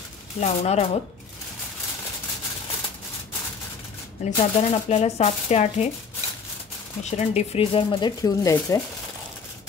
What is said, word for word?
लावणार आहोत आणि साधारण आपल्याला सात ते आठ हे मिश्रण डीप फ्रीझरमध्ये ठेवून द्यायचं आहे.